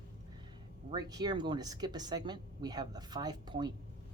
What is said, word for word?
Right here, I'm going to skip a segment. We have the five point